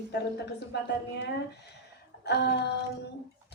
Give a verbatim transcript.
Kita rentang kesempatannya. Um,